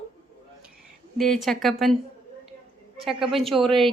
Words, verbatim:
ദേ ചക്കപ്പൻ ചക്കപ്പൻ ചോറ് കഴിക്കും.